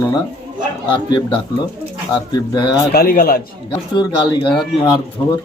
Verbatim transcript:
না আরপিএফ ডাকলো, আরপিএফ দেখা গালিগালাজ, প্রচুর গালিগালাজ, মারধর।